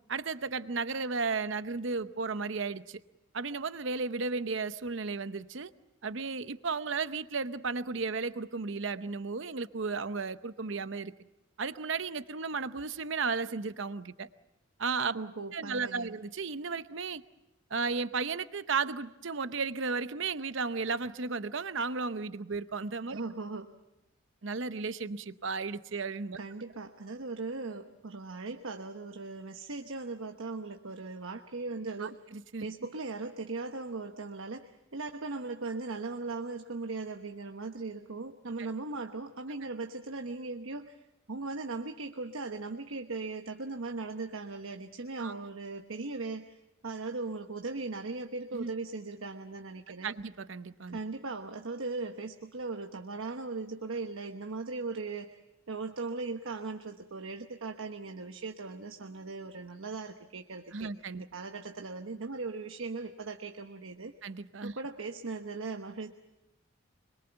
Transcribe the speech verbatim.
அடுத்தடுத்த கட் நகர வ நகர்ந்து போற மாரி ஆயிடுச்சு. அப்டின்னும்போது அந்த வேலைய விட வேண்டிய சூழ்நிலை வந்துருச்சு. அப்டி இப்ப அவங்களால வீட்ல இருந்து பண்ணக்கூடிய வேலை குடுக்க முடியல அப்டின்னும்போது, எங்களுக்கு அவங்க குடுக்க முடியாம இருக்கு. அதுக்கு முன்னாடி எங்க திருமணம் ஆன புதுசுலயுமே நான் வேலை செஞ்சிருக்கேன் அவங்க கிட்ட. ஆ ஓஹோ! அப்ப நல்லா தான் பரவால்ல. இருந்துச்சு. இன்ன வரைக்குமே அ என் பையனுக்கு காது குத்து மொட்டை அடிக்கிற வரைக்குமே எங்க வீட்ல அவங்க எல்லா ஃபங்ஷனுக்கும் வந்திருக்காங்க. நாங்களும் அவங்க வீட்டுக்கு போயிருக்கோம். அந்த மாரி ஓஹோஹோ! நல்ல ரிலேஷன்ஷிப் ஆயிடுச்சு அப்டின்னு கண்டிப்பா. அதாவது ஒரு ஒரு அழைப்பு, அதாவது ஒரு மெசேஜே வந்து பார்த்தா, உங்களுக்கு ஒரு வாழ்க்கையே வந்து அதுவும் மாத்திருச்சு. Facebookல யாரோ தெரியாதவங்க ஒருத்தவங்களால எல்லாருக்கும் நம்மளுக்கு வந்து நல்லவங்களாவும் இருக்க முடியாது அப்படிங்கிற மாதிரி இருக்கும். நம்ம நம்ப மாட்டோம். அப்படிங்கிற பட்சத்தில நீங்க எப்படியோ அவங்க வந்து நம்பிக்கை குடுத்து, அது நம்பிக்கைக்கு தகுந்த மாரி நடந்துருக்காங்க இல்லையா? நிச்சயமே அவங்க ஆமா. ஒரு பெரிய வே அதாவது உங்களுக்கு உதவி நெறைய பேருக்கு உதவி செஞ்சிருக்காங்கன்னு தான் நெனைக்கிறேன். கண்டிப்பா, கண்டிப்பாங்க. கண்டிப்பா. அதாவது Facebookல ஒரு தவறான ஒரு இது கூட இல்ல. இந்த மாதிரி ஒரு ஒருத்தவங்களும் இருக்காங்கன்றதுக்கு ஒரு எடுத்துக்காட்டா நீங்க இந்த விஷயத்த வந்து சொன்னது ஒரு நல்லதா இருக்கு கேட்கறதுக்கே. இந்த கண்டிப்பா, காலகட்டத்தில வந்து இந்த மாரி ஒரு விஷயங்கள் இப்ப தான் கேட்க முடியுது. கண்டிப்பா. உங்க கூட பேசினதுல மகிழ்ச்சி.